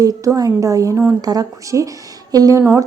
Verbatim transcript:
ಇತ್ತು ಆ್ಯಂಡ್ ಏನೋ ಒಂಥರ ಖುಷಿ ಇಲ್ಲಿ ನೋಡಿ